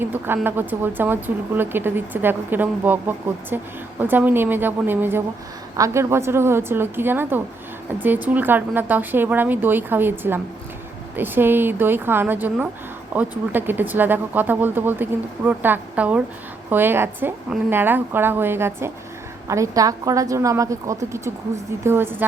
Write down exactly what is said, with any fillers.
কিন্তু কান্না করছে, বলছে আমার চুলগুলো কেটে দিচ্ছে, দেখো কিরকম বক বক করছে, বলছে আমি নেমে যাব নেমে যাব। আগের বছরও হয়েছিল কি জানো তো, যে চুল কাটবে না, তাও সেইবার আমি দই খাইয়েছিলাম, সেই দই খাওয়ানোর জন্য ও চুলটা কেটেছিল। দেখো কথা বলতে বলতে কিন্তু পুরো টাকটা ওর হয়ে গেছে, মানে ন্যাড়া করা হয়ে গেছে। আর এই টাক করার জন্য আমাকে কত কিছু ঘুষ দিতে হয়েছে।